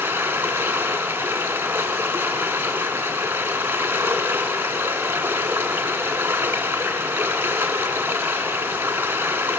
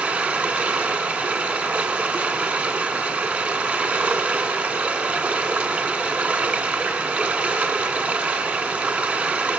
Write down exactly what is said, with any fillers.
(no speech)